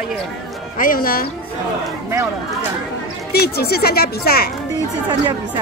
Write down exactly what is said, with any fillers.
还有呢？呃，没有了，就这样。第几次参加比赛？第一次参加比赛。